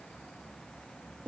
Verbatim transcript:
(no speech)